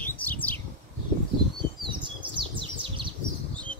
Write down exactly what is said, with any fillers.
(no speech)